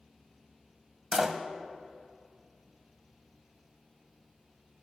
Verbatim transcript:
(no speech)